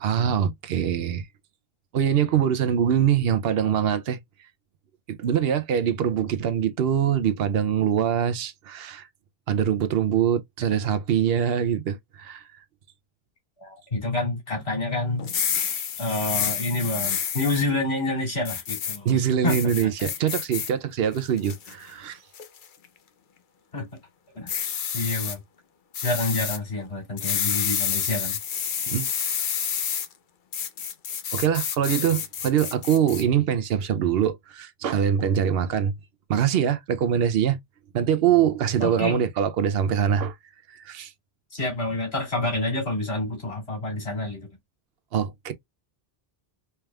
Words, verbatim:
Ah, oke. Oh ya, ini aku barusan googling nih yang Padang Mangate. Itu bener ya, kayak di perbukitan gitu, di padang luas, ada rumput-rumput, terus ada sapinya gitu. Itu kan katanya kan uh, ini bang, New Zealandnya Indonesia lah gitu. New Zealand Indonesia, cocok sih, cocok sih, aku setuju. Iya bang, jarang-jarang sih yang kelihatan kayak gini di Indonesia kan. Hmm. Oke lah kalau gitu, Fadil, aku ini pengen siap-siap dulu, sekalian pengen cari makan. Makasih ya rekomendasinya. Nanti aku kasih tahu ke Oke, kamu deh kalau aku udah sampai sana. siap bang. Ntar kabarin aja kalau misalkan butuh apa-apa di sana gitu kan. Oke.